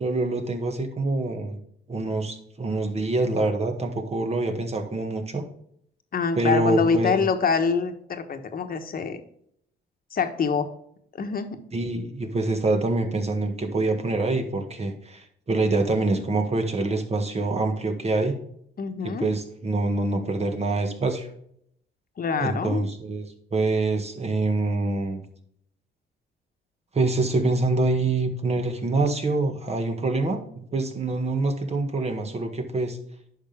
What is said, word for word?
Lo, lo, lo tengo hace como unos, unos días, la verdad, tampoco lo había pensado como mucho, Ah, claro, cuando pero viste el pues, local, de repente como que se, se activó. y, y pues estaba también pensando en qué podía poner ahí, porque pues la idea también es como aprovechar el espacio amplio que hay y Ujú, pues no, no, no perder nada de espacio. claro. Entonces, pues, em, pues estoy pensando ahí poner el gimnasio. Hay un problema, pues no, no más que todo un problema, solo que pues